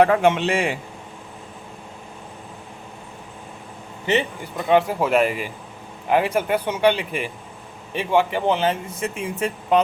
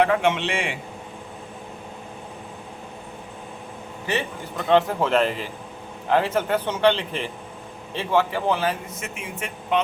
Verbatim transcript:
का गमले, ठीक, इस प्रकार से हो जाएंगे। आगे चलते हैं। सुनकर लिखे। एक वाक्य बोलना है जिससे तीन से पाँच